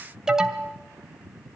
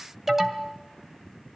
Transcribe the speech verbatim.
(no speech)